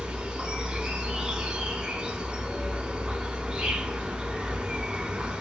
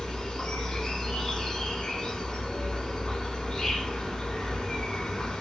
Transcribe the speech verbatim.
(no speech)